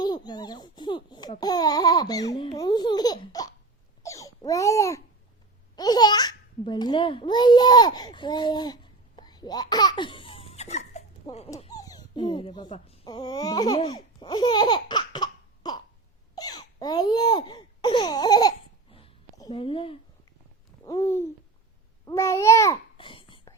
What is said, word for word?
बल्ला पापा बल्ला